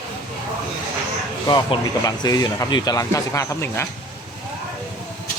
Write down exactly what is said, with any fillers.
ก็คนมีกำลังซื้ออยู่นะครับอยู่จรัญเก้าสิบห้าทับหนึ่งนะ